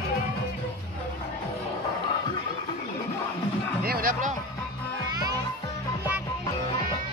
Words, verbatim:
Ini udah belum?